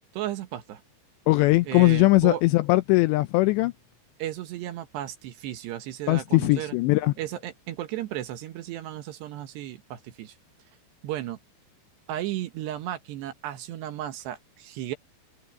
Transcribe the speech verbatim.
Todas esas pastas. Ok, ¿cómo se Eh, llama esa, esa parte de la fábrica? Eso se llama pastificio, así se da a conocer. Pastificio, mira. Esa, en en cualquier empresa siempre se llaman esas zonas así pastificio. Bueno, ahí la máquina hace una masa gigante